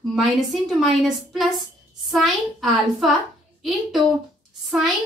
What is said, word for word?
minus into minus plus sine alpha into sine